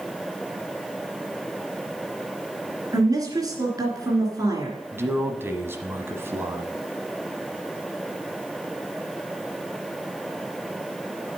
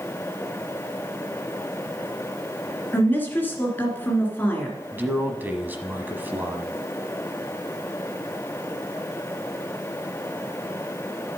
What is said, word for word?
Her mistress looked up from the fire. Dear old days when I could fly.